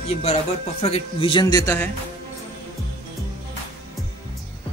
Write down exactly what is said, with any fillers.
ये बराबर perfect vision देता है।